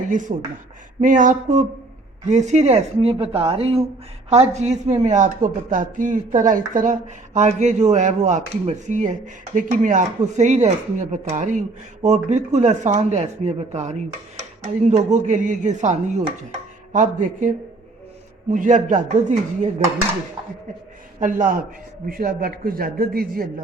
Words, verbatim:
ये सोना मैं आपको जैसी रेसिपी बता रही हूँ, हर चीज़ में मैं आपको बताती हूँ इस तरह इस तरह आगे जो है वो आपकी मर्ज़ी है, लेकिन मैं आपको सही रेसिपी बता रही हूँ और बिल्कुल आसान रेसिपी बता रही हूँ, इन लोगों के लिए कि आसानी हो जाए। आप देखें, मुझे आप इजाज़त दीजिए, गर्मी दीजिए। अल्लाह हाफ़िज़। बुशरा भट्ट को इजाज़त दीजिए। अल्लाह।